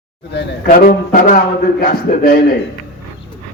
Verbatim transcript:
কারণ তারা আমাদেরকে আসতে দেয় নাই।